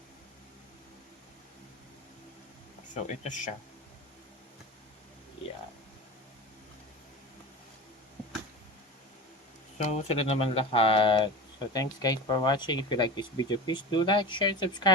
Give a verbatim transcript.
So, ito siya. Yan. So, sila naman lahat. So, thanks guys for watching. If you like this video, please do like, share, and subscribe.